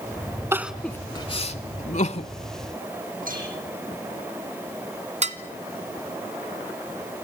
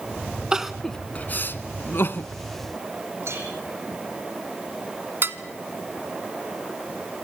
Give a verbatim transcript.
No.